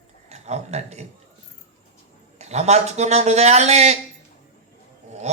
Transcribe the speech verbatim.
అవునండి, ఎలా మార్చుకున్నాం హృదయాల్ని?